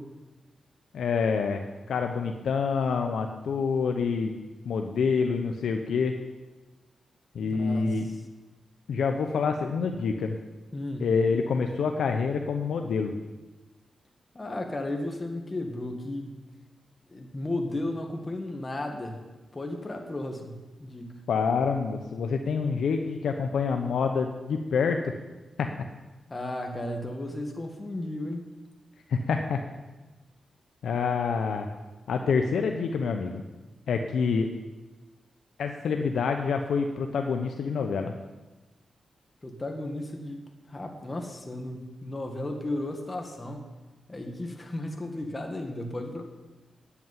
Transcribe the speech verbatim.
é, cara bonitão, ator e modelo e não sei o quê. Nossa. E já vou falar a segunda dica. Hum. É, ele começou a carreira como modelo. Ah, cara, aí você me quebrou, que modelo não acompanha nada. Pode ir para a próxima dica. Para, se você tem um jeito que acompanha a moda de perto. Ah, cara, então você se confundiu, hein? ah, a terceira dica, meu amigo, é que essa celebridade já foi protagonista de novela. Protagonista de... Ah, nossa, novela piorou a situação. Aí que fica mais complicado ainda. Pode...